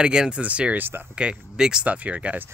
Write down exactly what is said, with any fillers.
to get into the serious stuff, okay? Big stuff here, guys.